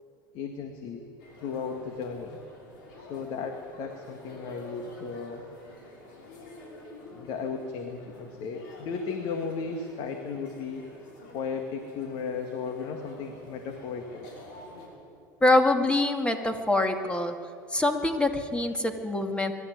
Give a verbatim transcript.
agency throughout the journey. So that that's something I would uh, that I would change, you can say. Do you think the movie's title would be poetic, humorous, or you know something metaphorical? Probably metaphorical, something that hints at movement